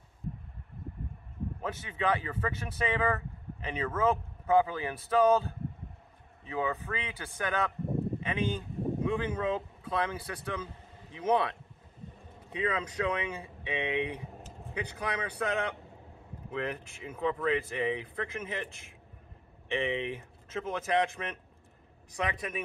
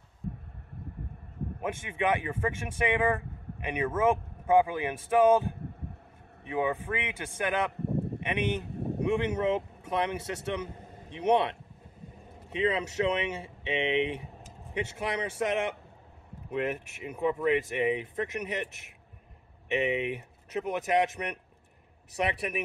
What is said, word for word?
Once you've got your friction saver and your rope properly installed, you are free to set up any moving rope climbing system you want. Here I'm showing a hitch climber setup, which incorporates a friction hitch, a triple attachment, slack tending